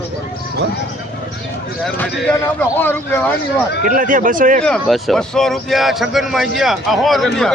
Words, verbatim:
કેટલા થયા? બસો એક બસો બસો રૂપિયા છગન માં ગયા. સો રૂપિયા